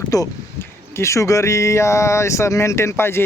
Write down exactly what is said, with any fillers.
तो की शुगर ही या असं मेंटेन पाहिजे